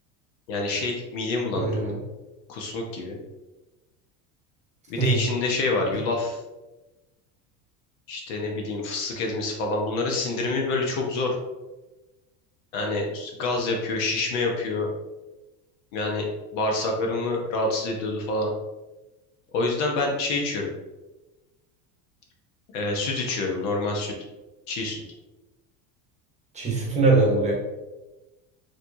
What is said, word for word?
Yani şey midemi bulandırıyor. Kusmuk gibi. Bir de içinde şey var, yulaf, işte ne bileyim fıstık ezmesi falan. Bunların sindirimi böyle çok zor. Yani gaz yapıyor, şişme yapıyor. Yani bağırsaklarımı rahatsız ediyordu falan. O yüzden ben şey içiyorum. Ee, süt içiyorum, normal süt. Çiğ süt. Çiğ sütü nereden buluyor?